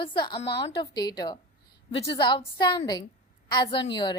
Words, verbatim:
was the amount of data which is outstanding as on year end.